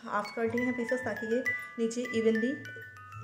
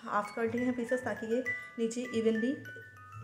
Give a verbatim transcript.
half कर दिए हैं पीसेस ताकि ये नीचे इवनली